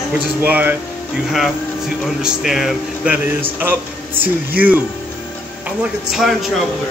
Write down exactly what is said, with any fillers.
which is why you have to understand that it is up to you. I'm like a time traveler.